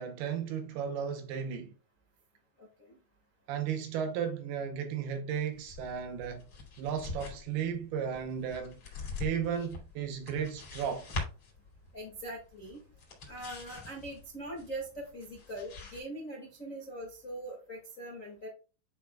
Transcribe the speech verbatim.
uh, ten to twelve hours daily. Okay. And he started uh, getting headaches and uh, loss of sleep, and uh, even his grades dropped. Exactly. Uh, and it's not just the physical. Gaming addiction is also affects the mental